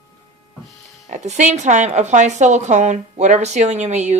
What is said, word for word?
At the same time, apply silicone, whatever sealing you may use.